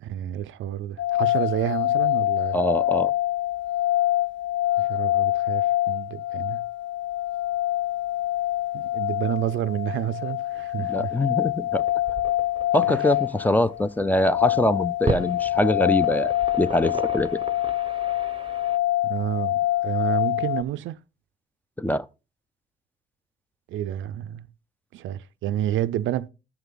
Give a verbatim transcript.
آه، ايه الحوار ده؟ حشرة زيها مثلا ولا؟ اه اه. حشرة بتخاف من الدبانة؟ الدبانة الأصغر منها مثلا؟ لا. لا. فكر كده في الحشرات مثلا، هي حشرة مد... يعني مش حاجة غريبة يعني ليك عارفها كده كده. اه. آه، ممكن ناموسة؟ لا. ايه ده؟ مش عارف يعني، هي الدبانة